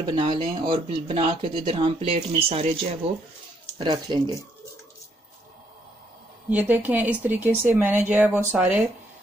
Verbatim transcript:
बना लें और बना के तो इधर हम प्लेट में सारे जो है वो रख लेंगे। ये देखें इस तरीके से मैंने जो है वो सारे